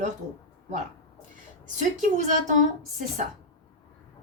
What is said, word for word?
le retrouve. Voilà. Ce qui vous attend, c'est ça.